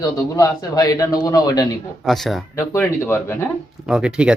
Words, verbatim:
যতগুলো আছে ভাই এটা নেবো না ওইটা নিব। আচ্ছা, এটা করে নিতে পারবেন। হ্যাঁ, ওকে, ঠিক আছে।